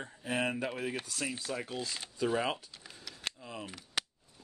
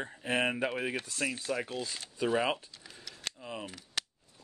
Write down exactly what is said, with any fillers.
and that way they get the same cycles throughout. Um,